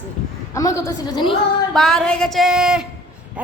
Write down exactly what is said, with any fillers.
আমার কথা ছিল জানি পার হয়ে গেছে।